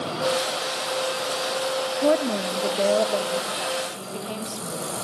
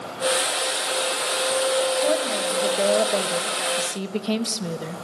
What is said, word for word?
Coordinating the bail ability, the sea became smoother.